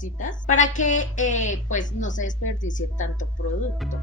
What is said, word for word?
citas para que eh, pues no se desperdicie tanto producto.